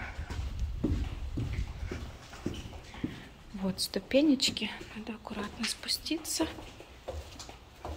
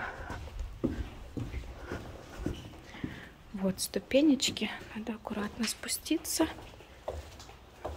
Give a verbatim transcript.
Вот ступенечки, надо аккуратно спуститься.